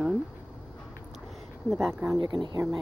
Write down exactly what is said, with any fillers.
In the background, you're going to hear my